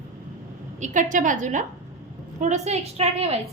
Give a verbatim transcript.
इकडच्या बाजूला थोडंसं एक्स्ट्रा ठेवायचं.